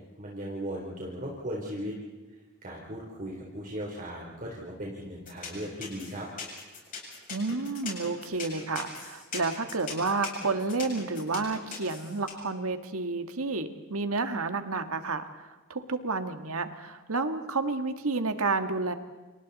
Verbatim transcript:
มันยังวนจนรบกวนชีวิตการพูดคุยกับผู้เชี่ยวชาญก็ถือว่าเป็นอีกหนึ่งทางเลือกที่ดีครับอืมโอเคเลยค่ะแล้วถ้าเกิดว่าคนเล่นหรือว่าเขียนละครเวทีที่มีเนื้อหาหนักๆอะค่ะทุกๆวันอย่างเงี้ยแล้วเขามีวิธีในการดูแล